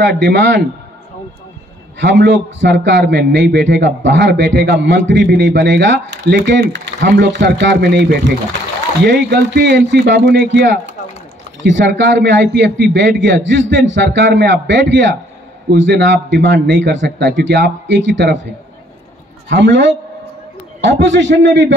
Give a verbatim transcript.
Demand हम लोग सरकार में नहीं बैठेगा, बाहर बैठेगा, मंत्री भी नहीं बनेगा, लेकिन हम लोग सरकार में नहीं बैठेगा। यही गलती एनसी बाबू ने किया कि सरकार में आईपीएफटी बैठ गया। जिस दिन सरकार में आप बैठ गया उस दिन आप डिमांड नहीं कर सकता, क्योंकि आप एक ही तरफ है। हम लोग ऑपोजिशन में भी